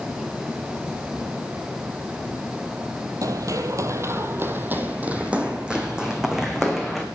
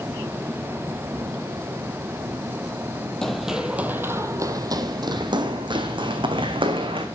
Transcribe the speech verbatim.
(no speech)